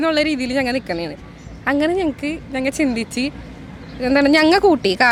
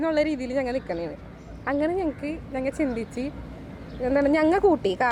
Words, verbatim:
എന്നുള്ള രീതിയിൽ ഞങ്ങൾ നിൽക്കുന്നതാണ്. അങ്ങനെ ഞങ്ങൾക്ക് ഞങ്ങൾ ചിന്തിച്ച് എന്താണ് ഞങ്ങൾ കൂട്ടി